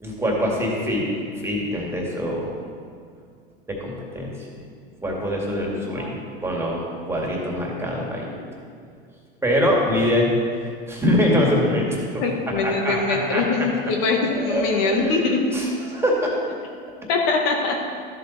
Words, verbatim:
Un cuerpo así fit, fit, de eso, de competencia. Cuerpo de eso del sueño, con los cuadritos marcados ahí. Pero líder menos de un metro. Menos de un metro. Y pues un minion.